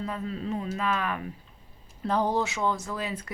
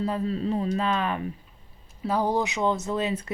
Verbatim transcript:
на, ну, на, наголошував Зеленський,